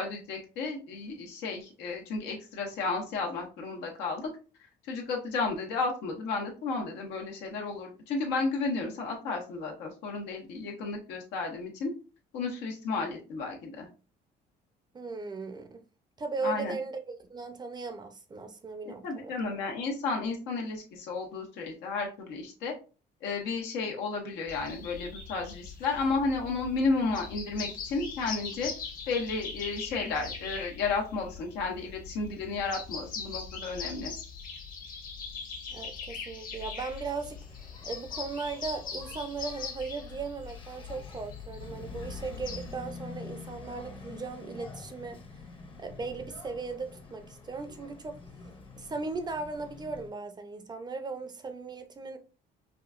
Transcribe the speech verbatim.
ödeyecekti. Şey, çünkü ekstra seans yazmak durumunda kaldık. Çocuk atacağım dedi, atmadı. Ben de tamam dedim, böyle şeyler olur. Çünkü ben güveniyorum, sen atarsın zaten, sorun değil diye yakınlık gösterdiğim için bunu suistimal etti belki de. Hmm. Tabii Aynen. öylelerini de gözünden tanıyamazsın aslında bir E, tabii noktada. canım, yani insan insan ilişkisi olduğu sürece her türlü işte e, bir şey olabiliyor, yani böyle bu tarz riskler, ama hani onu minimuma indirmek için kendince belli e, şeyler e, yaratmalısın. Kendi iletişim dilini yaratmalısın. Bu noktada önemli. Evet, kesinlikle. Ya ben birazcık e, bu konularda insanlara hani hayır diyememekten çok korkuyorum. Hani bu işe girdikten sonra insanlarla kuracağım iletişimi e, belli bir seviyede tutmak istiyorum. Çünkü çok samimi davranabiliyorum bazen insanlara ve onun samimiyetimin